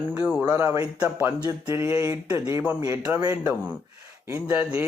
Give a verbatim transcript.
நன்கு உலர வைத்த பஞ்சு திரியை இட்டு தீபம் ஏற்ற வேண்டும். இந்த